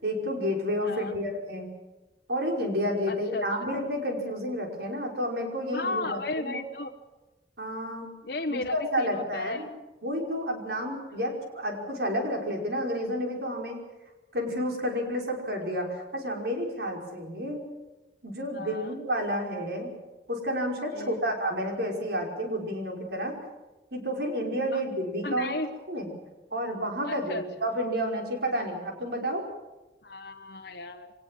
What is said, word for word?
एक तो gateway of हाँ। इंडिया है और एक इंडिया गेट है, अच्छा नाम भी अच्छा। इतने कंफ्यूजिंग रखे हैं ना, तो अब मेरे को यही बुरा हाँ लगता वही है। वही तो। हाँ, यही मुझे मेरा भी अच्छा फील लगता होता है। है। वही तो, अब नाम यार अब कुछ अलग रख लेते ना, अंग्रेजों ने भी तो हमें कंफ्यूज करने के लिए सब कर दिया। अच्छा, मेरे ख्याल से जो दिल्ली हाँ। वाला है उसका नाम शायद हम्म। छोटा था, मैंने तो ऐसे ही याद किया बुद्धिहीनों की तरह, कि तो फिर इंडिया हाँ, गेट दिल्ली का होना नहीं। चाहिए और वहां का अच्छा गेट अच्छा। ऑफ इंडिया होना चाहिए, पता नहीं, अब तुम बताओ। हाँ यार,